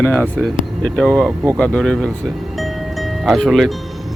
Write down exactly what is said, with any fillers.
এখানে আছে, এটাও পোকা ধরে ফেলছে আসলে।